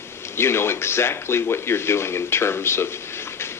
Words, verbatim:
You know exactly what you're doing in terms of